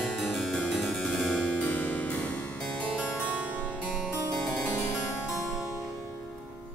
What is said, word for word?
(no speech)